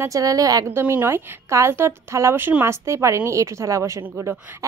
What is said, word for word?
না চালালেও একদমই নয়। কাল তো থালা বাসন মাজতেই পারেনি এঁঠো থালা বাসনগুলো।